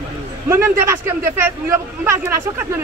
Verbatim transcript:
Moi-même, des masques que je fais, je ne vais pas cinquante